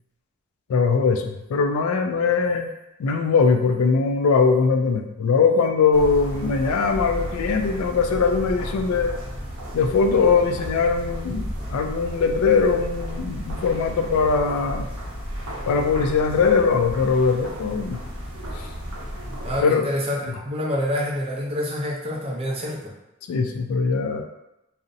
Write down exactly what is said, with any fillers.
trabajo de eso. Pero no es, no es, no es un hobby porque no lo hago constantemente. Lo hago cuando me llama algún cliente y tengo que hacer alguna edición de, de fotos o diseñar un- algún letrero, un formato para, para publicidad en redes, lo hago, pero de resto, no. Ah, qué Pero interesante. Una manera de generar ingresos extras también, ¿cierto? sí, sí, pero ya.